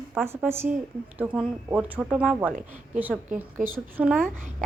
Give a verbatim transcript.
পাশাপাশি তখন ওর ছোটো মা বলে কেশবকে, কেশব সোনা